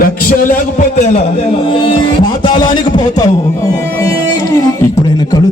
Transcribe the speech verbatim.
రక్ష లేకపోతే ఎలా పాతాళానికి పోతావు. ఇప్పుడైనా కళ్ళు